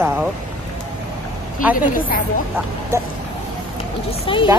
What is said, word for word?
out. Can you I give me the sidewalk? Uh, that, I'm just saying.